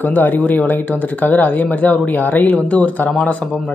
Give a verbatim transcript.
வந்து அறிவுரை வழங்கிட்டு வந்துட்டு இருக்காரு. அதே மாதிரி தான் அவருடைய அறையில் வந்து ஒரு தரமான சம்பவம்